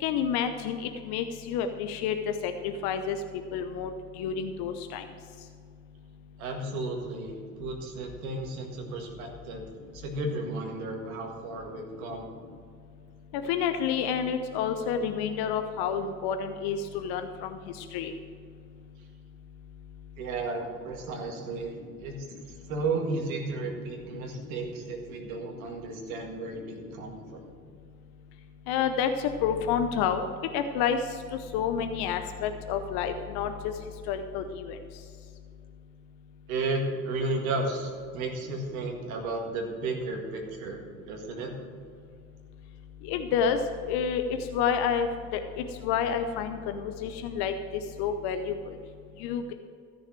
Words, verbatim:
can imagine it makes you appreciate the sacrifices people made during those times. Absolutely. It puts the things into perspective. It's a good reminder of how far we've come. Definitely, and it's also a reminder of how important it is to learn from history. Yeah, precisely. It's so easy to repeat mistakes if we don't understand where they come from. Uh, that's a profound thought. It applies to so many aspects of life, not just historical events. It really does. Makes you think about the bigger picture, doesn't it? It does. Uh, It's why I. It's why I find conversation like this so valuable. You